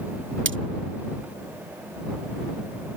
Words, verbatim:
(no speech)